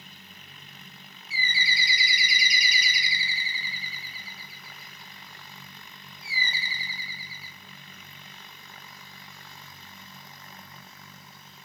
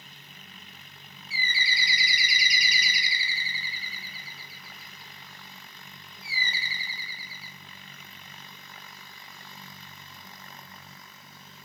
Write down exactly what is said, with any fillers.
(no speech)